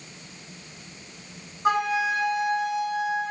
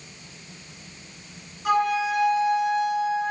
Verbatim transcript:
(no speech)